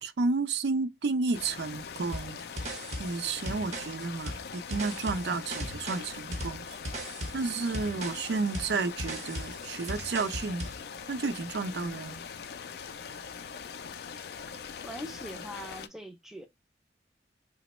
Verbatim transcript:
重新定义成功，以前我觉得嘛，一定要赚到钱才算成功，但是我现在觉得学到教训，那就已经赚到了。我很喜欢这一句，